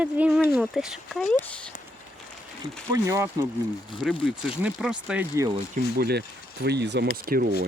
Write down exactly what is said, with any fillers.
Дві минути шукаєш? Тут понятно, блин, гриби, це ж не просте діло, тим більше твої замаскировані.